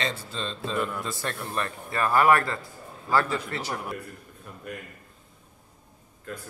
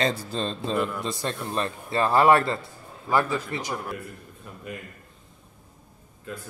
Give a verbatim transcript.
add the the, the second leg. Yeah, I like that. Like that feature. Campaign.